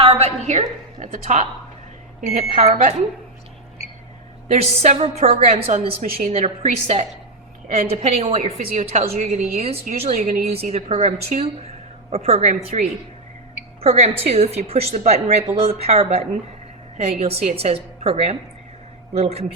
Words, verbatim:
Power button here at the top. You hit power button. There's several programs on this machine that are preset, and depending on what your physio tells you you're going to use, usually you're going to use either program two or program three. Program two, if you push the button right below the power button, uh, you'll see it says program, little computer.